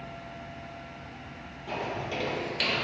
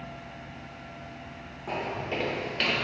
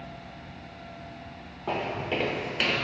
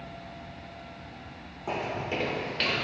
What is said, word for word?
(no speech)